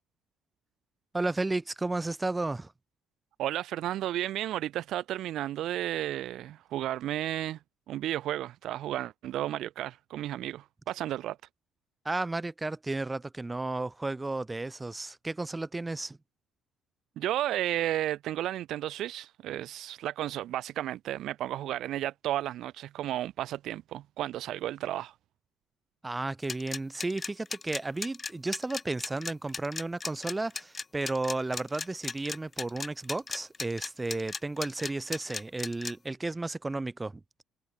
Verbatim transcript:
Hola Félix, ¿cómo has estado? Hola Fernando, bien, bien. Ahorita estaba terminando de jugarme un videojuego. Estaba jugando Mario Kart con mis amigos, pasando el rato. Ah, Mario Kart, tiene rato que no juego de esos. ¿Qué consola tienes? Yo eh, tengo la Nintendo Switch, es la consola. Básicamente me pongo a jugar en ella todas las noches como un pasatiempo cuando salgo del trabajo. Ah, qué bien. Sí, fíjate que a mí yo estaba pensando en comprarme una consola, pero la verdad decidí irme por un Xbox. Este, tengo el Series S, el, el que es más económico.